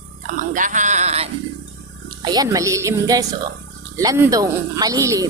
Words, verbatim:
Kamanggahan. Ayan, malilim guys, oh. Landong, malilim.